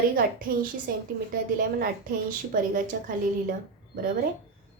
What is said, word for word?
परिघ अठ्ठ्याऐंशी सेंटीमीटर दिला आहे, म्हणून अठ्ठ्याऐंशी परिघाच्या खाली लिहिलं, बरोबर आहे.